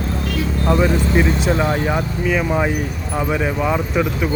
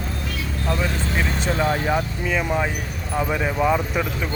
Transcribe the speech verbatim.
അവർ സ്പിരിച്വലായി ആത്മീയമായി അവരെ വാർത്തെടുത്തു